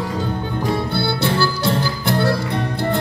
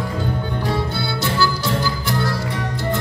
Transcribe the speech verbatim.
(no speech)